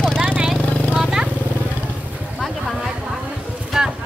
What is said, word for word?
cổ ra này, ngon lắm. Bán cho bà hai quả.